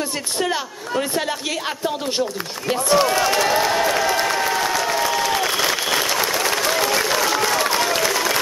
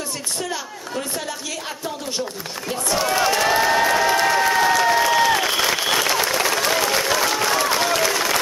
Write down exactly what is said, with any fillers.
C'est cela dont les salariés attendent aujourd'hui. Merci.